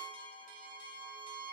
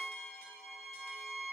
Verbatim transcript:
(no speech)